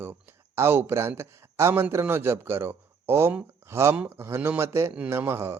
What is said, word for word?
આ ઉપરાંત આ મંત્રનો જપ કરો. ઓમ હમ હનુમતે નમઃ.